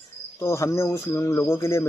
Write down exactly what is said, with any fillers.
तो हमने उस लोगों के लिए